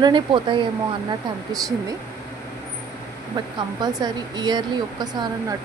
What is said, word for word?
త్వరనే పోతాయేమో అన్నట్టు అనిపించింది. But compulsory yearly ఒక్కసారి